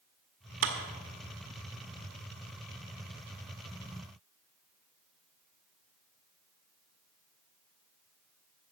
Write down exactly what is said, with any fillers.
(no speech)